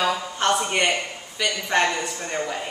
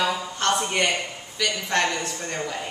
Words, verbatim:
how to get fit and fabulous for their wedding.